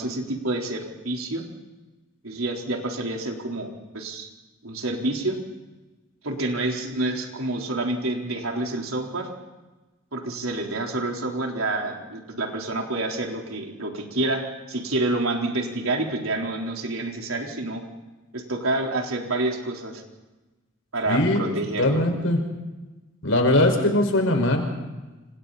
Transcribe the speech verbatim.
ese tipo de servicio, eso ya, ya pasaría a ser como pues, un servicio, porque no es, no es como solamente dejarles el software, porque si se les deja solo el software, ya pues, la persona puede hacer lo que, lo que quiera, si quiere lo manda a investigar y pues ya no, no sería necesario, sino pues toca hacer varias cosas para sí, protegerlo. La verdad es que no suena mal.